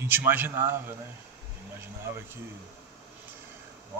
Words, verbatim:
A gente imaginava, né? Imaginava que